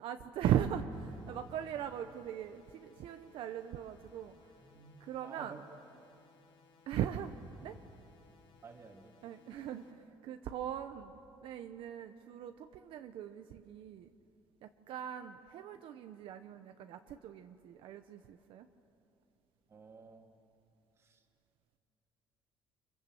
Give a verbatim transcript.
아 진짜요? 막걸리라고 이렇게 되게 시, 쉬운 힌트 알려주셔가지고 그러면 네? 아니 아니 그 전에 있는 주로 토핑되는 그 음식이 약간 해물 쪽인지 아니면 약간 야채 쪽인지 알려주실 수 있어요? 어...